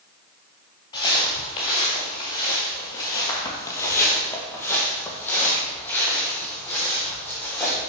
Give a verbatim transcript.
(no speech)